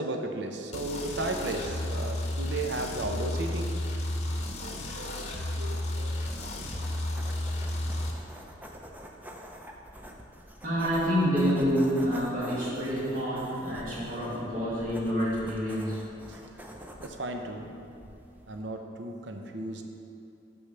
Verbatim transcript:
bucket list. So third place, uh, they have the auto seating. I think they will uh, punish pretty more and more of was the indoor experience. That's fine too. I'm not too confused